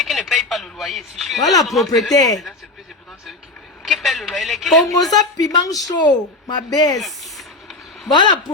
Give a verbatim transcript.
qui ne paye pas le loyer. Si je voilà, propriétaire. Qui paye le loyer? Comme ça, piment chaud, ma baisse. Voilà.